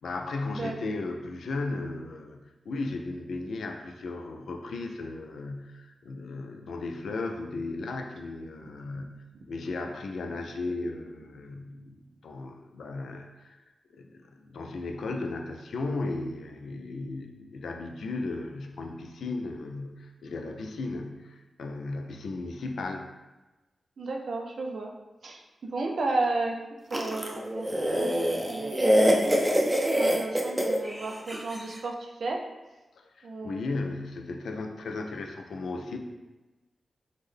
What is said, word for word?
Bah, après quand Ouais. j'étais, heu, plus jeune, heu, oui, j'ai dû me baigner à plusieurs reprises, heu heu, dans des fleuves ou des lacs, mais heu, mais j'ai appris à nager, heu, dans, ben, heu, dans une école de natation et et et d'habitude, heu, je prends une piscine, heu, je vais à la piscine, heu, la piscine municipale. D'accord, je vois. Bon, bah, écoute, heu, merci, c'était intéressant de voir quel genre de sport tu fais. Oui, Heu heu, c'était très in très intéressant pour moi aussi.